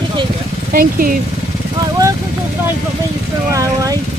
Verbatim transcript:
Thank you. Thank you. Right, welcome to the Facebook Minister Railway.